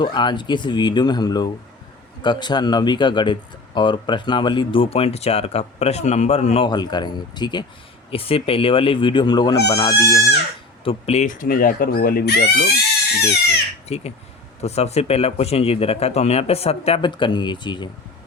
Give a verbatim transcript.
तो आज के इस वीडियो में हम लोग कक्षा नौवीं का गणित और प्रश्नावली दो पॉइंट चार का प्रश्न नंबर नौ हल करेंगे। ठीक है, इससे पहले वाले वीडियो हम लोगों ने बना दिए हैं, तो प्ले लिस्ट में जाकर वो वाले वीडियो आप लोग देख लें। ठीक है, तो सबसे पहला क्वेश्चन ये दे रखा है, तो हमें यहाँ पे सत्यापित करनी ये चीज़ें।